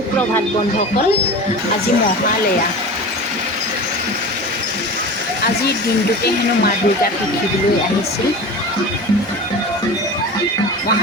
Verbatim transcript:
সুপ্ৰভাত বন্ধুসকল, আজি মহালয়া। আজিৰ দিনটোতে হেনো মা দুৰ্গা পৃথিৱীলৈ আহিছিল।